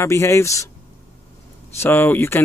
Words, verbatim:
behaves. So you can